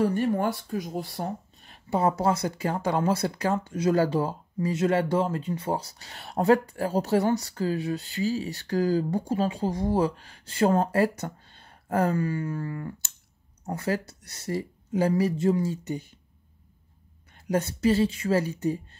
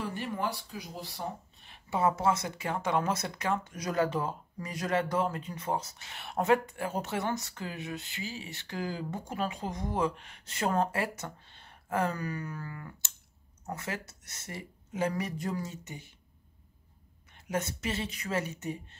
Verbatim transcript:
donner moi ce que je ressens par rapport à cette carte. Alors moi cette carte je l'adore, mais je l'adore mais d'une force. En fait elle représente ce que je suis et ce que beaucoup d'entre vous euh, sûrement êtes. Euh, en fait c'est la médiumnité, la spiritualité.